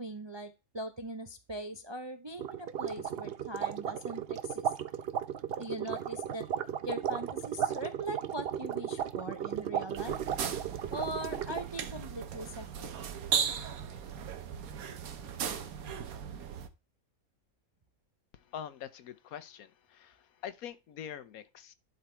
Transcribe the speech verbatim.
Wing, like floating in a space or being in a place where time doesn't exist. Do you notice that your fantasies reflect what you wish for in real life? Or are they completely separate? Um, that's a good question. I think they're mixed.